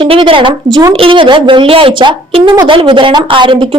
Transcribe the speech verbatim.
വിതരണം ജൂൺ ഇരുപത് വെള്ളിയാഴ്ച ഇന്നു മുതൽ വിതരണം ആരംഭിക്കും.